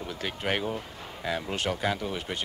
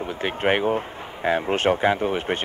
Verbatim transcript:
with Dick Drago and Bruce Alcanto, who is